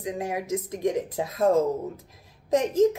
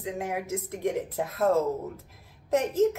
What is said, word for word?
in there just to get it to hold. But you